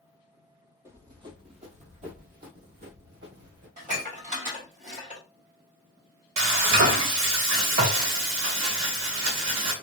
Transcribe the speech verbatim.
(no speech)